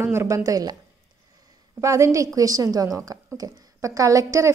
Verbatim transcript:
നിർബന്ധമില്ല. അപ്പോൾ അതിൻ്റെ ഇക്വേഷൻ എന്താണെന്ന് നോക്കാം. ഓക്കെ, അപ്പോൾ കളക്ടർ